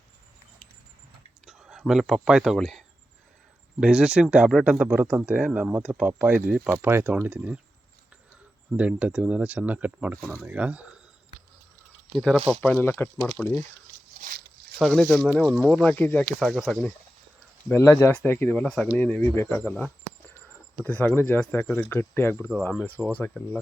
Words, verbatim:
ಆಮೇಲೆ ಪಪ್ಪಾಯಿ ತೊಗೊಳ್ಳಿ. ಡೈಜೆಸ್ಟಿಂಗ್ ಟ್ಯಾಬ್ಲೆಟ್ ಅಂತ ಬರುತ್ತಂತೆ. ನಮ್ಮ ಹತ್ರ ಪಪ್ಪಾಯಿ ಇದ್ವಿ, ಪಪ್ಪಾಯಿ ತೊಗೊಂಡಿದ್ದೀನಿ. ಒಂದು ಎಂಟು ಹತ್ತು ಇವನ್ನೆಲ್ಲ ಚೆನ್ನಾಗಿ ಕಟ್ ಮಾಡ್ಕೊಳ್ಳೋಣ. ಈಗ ಈ ಥರ ಪಪ್ಪಾಯಿನೆಲ್ಲ ಕಟ್ ಮಾಡ್ಕೊಳ್ಳಿ. ಸಗಣಿ ತಂದಾನೆ ಒಂದು ಮೂರು ನಾಲ್ಕು ಕೆ ಜಿ ಹಾಕಿ ಸಾಕು. ಸಗಣಿ ಬೆಲ್ಲ ಜಾಸ್ತಿ ಹಾಕಿದ್ದೀವಲ್ಲ, ಸಗಣಿ ಏನು ಹೆವಿ ಬೇಕಾಗಲ್ಲ. ಮತ್ತು ಸಗಣಿ ಜಾಸ್ತಿ ಹಾಕಿದ್ರೆ ಗಟ್ಟಿ ಆಗಿಬಿಡ್ತದೆ, ಆಮೇಲೆ ಸೋಸೋಕ್ಕೆಲ್ಲ